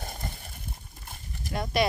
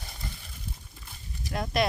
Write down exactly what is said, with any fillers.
แล้วแต่